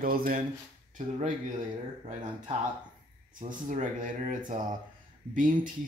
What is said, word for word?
goes in to the regulator right on top. So this is the regulator. It's a Beam T